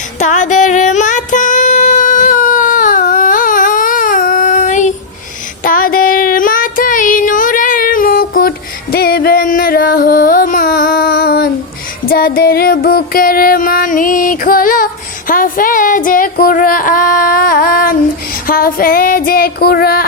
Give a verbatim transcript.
তাদের মাথায় তাদের মাথায় নূরের মুকুট দেবেন রহমান, যাদের বুকের মানিক হলো হাফেজে কুরআন, হাফেজে কুরআন।